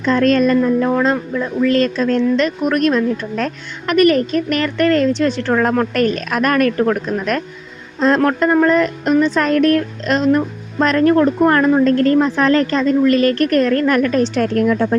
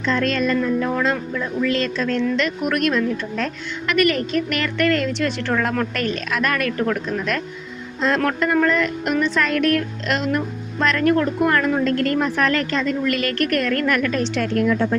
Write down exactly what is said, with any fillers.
കറിയെല്ലാം നല്ലോണം ഉള്ളിയൊക്കെ വെന്ത് കുറുകി വന്നിട്ടുണ്ട്. അതിലേക്ക് നേരത്തെ വേവിച്ച് വെച്ചിട്ടുള്ള മുട്ടയില്ലേ, അതാണ് ഇട്ട് കൊടുക്കുന്നത്. മുട്ട നമ്മൾ ഒന്ന് സൈഡിൽ ഒന്ന് വരഞ്ഞു കൊടുക്കുകയാണെന്നുണ്ടെങ്കിൽ ഈ മസാലയൊക്കെ അതിനുള്ളിലേക്ക് കയറി നല്ല ടേസ്റ്റ് ആയിരിക്കും കേട്ടോ. അപ്പം